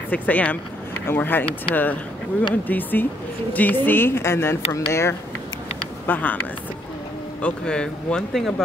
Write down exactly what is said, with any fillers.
six A M and we're heading to, we're going to D C, D C, and then from there, Bahamas. Okay, one thing about